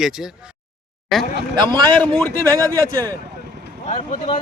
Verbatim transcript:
মায়ের মূর্তি ভেঙে দিয়েছে।